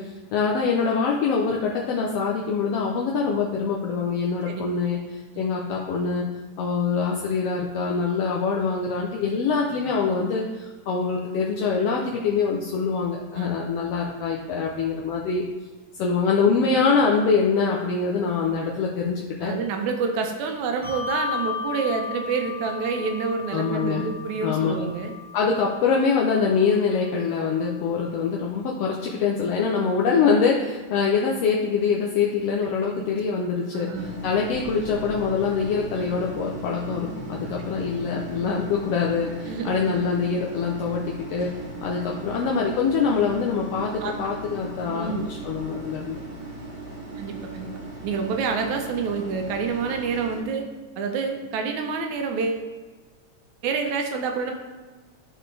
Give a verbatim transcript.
அதான் என்னோட வாழ்க்கையில் ஒவ்வொரு கட்டத்தை நான் சாதிக்கும் பொழுது அவங்க தான் ரொம்ப பெருமைப்படுவாங்க. என்னோட பொண்ணு, எங்கள் அக்கா பொண்ணு, அவள் ஆசிரியராக இருக்கா, நல்ல அவார்டு வாங்குறான்ட்டு எல்லாத்துலேயுமே அவங்க வந்து அவங்களுக்கு தெரிஞ்ச எல்லாத்துக்கிட்டையுமே வந்து சொல்லுவாங்க, நல்லா இருக்கா இப்போ அப்படிங்கிற மாதிரி சொல்லுவாங்க. அந்த உண்மையான அன்பு என்ன அப்படிங்கிறது நான் அந்த இடத்துல தெரிஞ்சுக்கிட்டேன். அது நம்மளுக்கு ஒரு கஷ்டம்னு வரப்போது தான் நம்ம கூட எத்தனை பேர் இருக்காங்க, என்ன ஒரு நிலைமை புரியும் சொல்லுவாங்க. அதுக்கப்புறமே வந்து அந்த நீர்நிலைகளில் வந்து போகிறது வந்து ரொம்ப குறைச்சிக்கிட்டேன்னு சொல்லலாம். ஏன்னா நம்ம உடல் வந்து எதை சேர்த்துக்குது எதை சேர்த்துக்கலன்னு ஓரளவுக்கு தெரிய வந்துருச்சு. தலைக்கே குளிச்சா கூட முதல்ல அந்த ஈரத்தலையோட போ பழக்கம் இருக்கும். அதுக்கப்புறம் இல்லை அப்படிலாம் இருக்கக்கூடாது அப்படின்னு நல்லா அந்த ஈரத்தெல்லாம் துவட்டிக்கிட்டு அதுக்கப்புறம் அந்த மாதிரி கொஞ்சம் நம்மளை வந்து நம்ம பார்த்துட்டு பார்த்துக்க ஆரம்பிச்சுக்கணும். கண்டிப்பாக கண்டிப்பாக நீங்கள் ரொம்பவே அழகாக சொன்னீங்க. உங்கள் கடினமான நேரம் வந்து, அதாவது கடினமான நேரம் வே வேற எதுனாச்சும் வந்தால் கூட